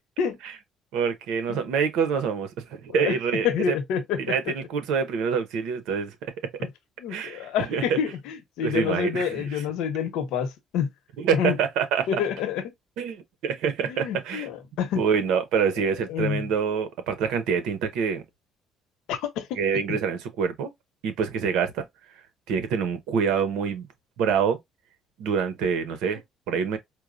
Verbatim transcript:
Porque no so- médicos no somos. Y re- ese- y nadie tiene el curso de primeros auxilios, entonces, Sí, pues yo no soy de, yo no imagínate. soy del Copaz. Uy, no, pero sí debe ser tremendo, aparte la cantidad de tinta que, que debe ingresar en su cuerpo y pues que se gasta, tiene que tener un cuidado muy bravo durante, no sé, por ahí un mes.